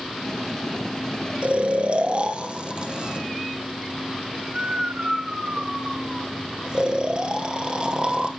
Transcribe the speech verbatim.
(no speech)